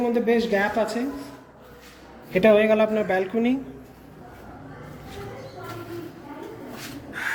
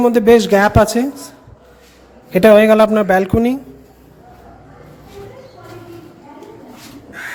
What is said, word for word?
মধ্যে বেশ গ্যাপ আছে। এটা হয়ে গেল আপনার ব্যালকনি।